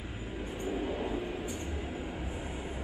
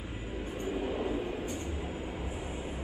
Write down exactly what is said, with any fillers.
(no speech)